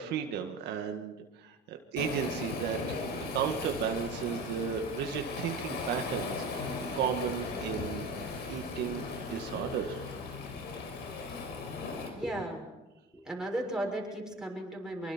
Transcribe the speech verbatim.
freedom and uh, agency that counterbalances the rigid thinking patterns common in eating disorders. Yeah, another thought that keeps coming to my mind